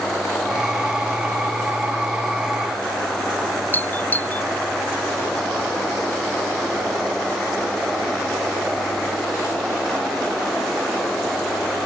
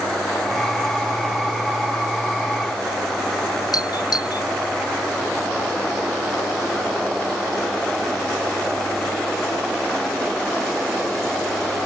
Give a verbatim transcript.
(no speech)